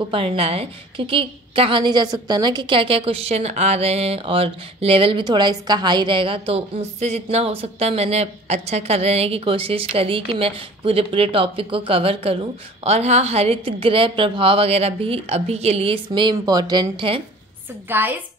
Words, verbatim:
को पढ़ना है, क्योंकि कहा नहीं जा सकता ना कि क्या क्या क्वेश्चन आ रहे हैं और लेवल भी थोड़ा इसका हाई रहेगा। तो मुझसे जितना हो सकता है मैंने अच्छा कर रहने की कोशिश करी कि मैं पूरे पूरे टॉपिक को कवर करूं। और हाँ, हरित गृह प्रभाव वगैरह भी अभी के लिए इसमें इम्पॉर्टेंट है। So guys,